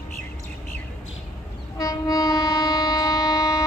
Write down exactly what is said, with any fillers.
(no speech)